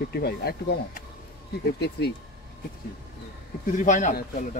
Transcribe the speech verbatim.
fifty-five একটু কম fifty-three fifty-three fifty-three final চলো